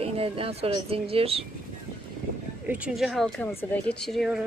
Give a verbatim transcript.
İğneden sonra zincir. Üçüncü halkamızı da geçiriyoruz.